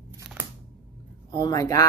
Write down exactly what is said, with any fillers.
Oh my God.